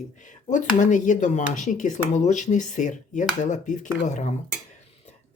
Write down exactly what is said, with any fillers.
От в мене є домашній кисломолочний сир. Я взяла пів кілограма.